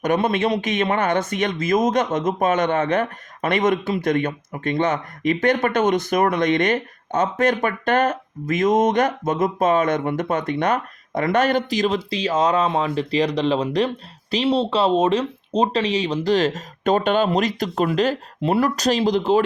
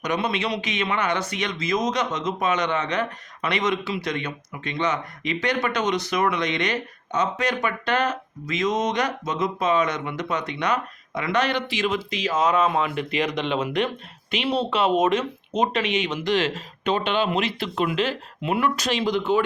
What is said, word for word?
ரொம்ப மிக முக்கியமான அரசியல் வியூக வகுப்பாளராக அனைவருக்கும் தெரியும். ஓகேங்களா? இப்பேற்பட்ட ஒரு சூழ்நிலையிலே அப்பேற்பட்ட வியூக வகுப்பாளர் வந்து பார்த்திங்கன்னா ரெண்டாயிரத்தி இருபத்தி ஆறாம் ஆண்டு தேர்தலில் வந்து திமுகவோடு கூட்டணியை வந்து டோட்டலாக முறித்து கொண்டு முன்னூற்றி ஐம்பது கோடி